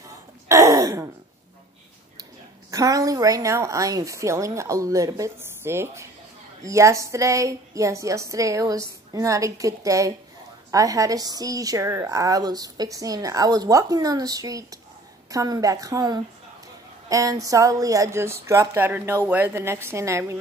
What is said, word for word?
Currently, right now, I am feeling a little bit sick. Yesterday, yes, yesterday it was not a good day. I had a seizure. I was fixing, I was walking down the street, coming back home, and suddenly I just dropped out of nowhere. The next thing I remember,